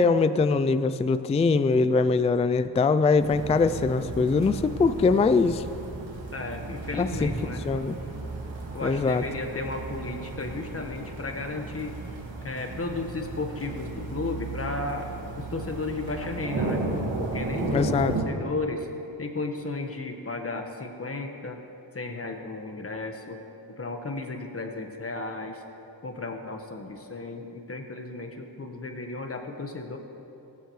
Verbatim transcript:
aumentando o nível assim do time, ele vai melhorando e tal, vai, vai encarecendo as coisas. Eu não sei porquê, mas é, assim funciona. Né? Eu acho Exato. que deveria ter uma política justamente para garantir é, produtos esportivos do clube para os torcedores de baixa renda, né? Porque nem todos os torcedores têm condições de pagar cinquenta, cem reais por um ingresso, comprar uma camisa de trezentos reais, comprar um calção de cem. Então, infelizmente, os clubes deveriam olhar para o torcedor